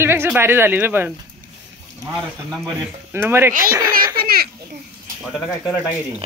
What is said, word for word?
पेक्षा भारी झाली ना पण महाराष्ट्र नंबर एक नंबर एक हॉटेलला काय कलर टाकायची